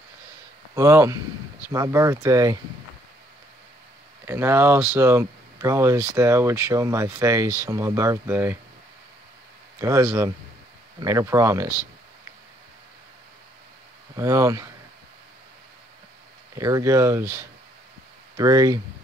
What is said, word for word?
Well, it's my birthday, and I also promised that I would show my face on my birthday, because um, I made a promise. Well, here it goes. Three,